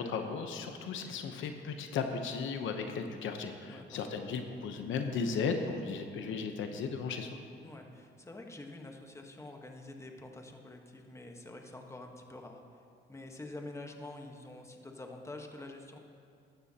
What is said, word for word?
travaux, surtout s'ils sont faits petit à petit ou avec l'aide du quartier. Ouais. Certaines villes proposent même des aides pour vég- végétaliser devant chez soi. Ouais. C'est vrai que j'ai vu une association organiser des plantations collectives, mais c'est vrai que c'est encore un petit peu rare. Mais ces aménagements, ils ont aussi d'autres avantages que la gestion?